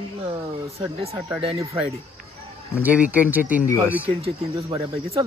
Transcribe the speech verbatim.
Sunday Saturday आणि Friday म्हणजे वीकेंडचे तीन दिवस वीकेंडचे तीन दिवस बऱ्यापैकी चालतात.